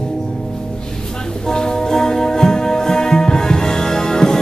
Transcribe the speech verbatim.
(no speech)